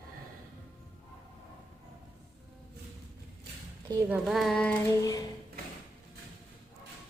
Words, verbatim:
Okay, bye-bye.